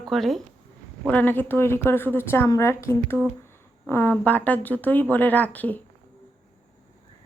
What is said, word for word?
করে, ওরা নাকি তৈরি করে শুধু চামড়ার, কিন্তু বাটার জুতোই বলে রাখে।